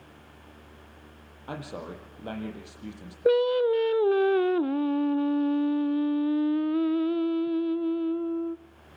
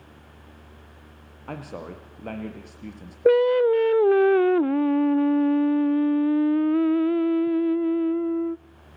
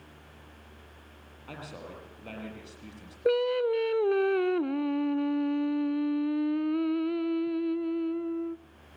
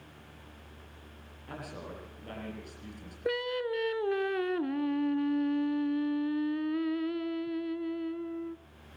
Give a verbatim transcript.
I'm sorry, Lanyard excused himself.